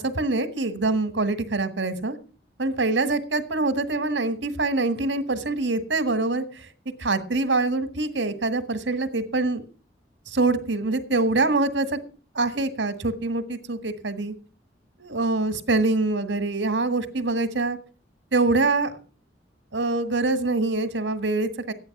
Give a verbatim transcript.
असं पण नाही की एकदम क्वालिटी खराब करायचं. पण पहिल्या झटक्यात पण होतं तेव्हा ninety five ninety nine percent येतंय बरोबर, ही खात्री बाळगून ठीक आहे एखाद्या पर्सेंटला ते पण सोडतील. म्हणजे तेवढ्या महत्त्वाचं आहे का छोटी-मोठी चूक एखादी अ, स्पेलिंग वगैरे ह्या गोष्टी बघायच्या तेवढ्या अ, गरज नाहीये जेव्हा वेळेचं काही